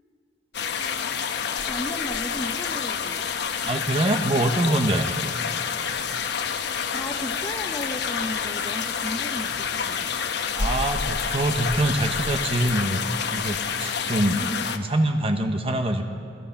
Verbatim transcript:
아, 그래? 뭐 어떤 건데? 아, 독전을 먹으려고 하는데 너한테 공부를 못 했어. 아, 저 독전 잘 찾았지. 이거 좀 삼 년 반 정도 살아가지고.